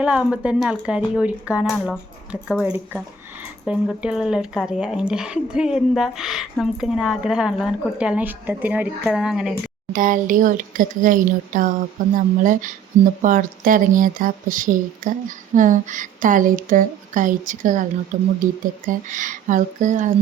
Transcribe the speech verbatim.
ാകുമ്പോൾ തന്നെ ആൾക്കാർ ഈ ഒരുക്കാനാണല്ലോ ഇതൊക്കെ മേടിക്കുക. പെൺകുട്ടികളുള്ളവർക്കറിയാം അതിൻ്റെ ഇത് എന്താ, നമുക്കിങ്ങനെ ആഗ്രഹമാണല്ലോ അങ്ങനെ കുട്ടികളെ ഇഷ്ടത്തിന് ഒരുക്കണം. അങ്ങനെ ഡാലിൻ്റെ ഒരുക്കൊക്കെ കഴിഞ്ഞു കേട്ടോ. അപ്പം നമ്മൾ ഒന്ന് പുറത്തിറങ്ങിയതാ. അപ്പം ഷെയ്ക്ക് തലയത്ത് കഴിച്ചൊക്കെ കളഞ്ഞു കേട്ടോ, മുടിയിട്ടൊക്കെ ആൾക്ക്